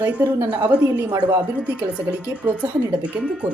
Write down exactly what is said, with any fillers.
ರೈತರು ನನ್ನ ಅವಧಿಯಲ್ಲಿ ಮಾಡುವ ಅಭಿವೃದ್ಧಿ ಕೆಲಸಗಳಿಗೆ ಪ್ರೋತ್ಸಾಹ ನೀಡಬೇಕೆಂದು ಕೋರಿದರು.